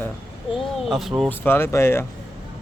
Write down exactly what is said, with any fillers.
ਉਹ ਆ ਫਰੂਟਸ ਸਾਰੇ ਪਏ ਆ